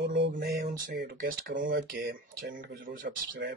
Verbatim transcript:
जो लोग नए उनसे रिक्वेस्ट करूंगा कि चैनल को जरूर सब्सक्राइब